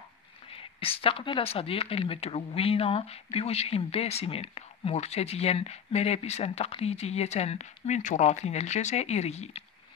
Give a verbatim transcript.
استقبل صديقي المدعوين بوجه باسم، مرتديا ملابسا تقليدية من تراثنا الجزائري.